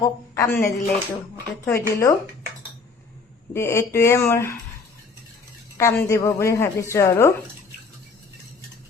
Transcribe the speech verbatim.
মোক কাম নিদিলে এইটো থৈ দিলোঁ এইটোৱে মোৰ কাম দিব বুলি ভাবিছোঁ আৰু